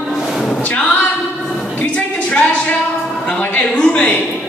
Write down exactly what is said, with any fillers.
John, can you take the trash out? And I'm like, hey, roommate.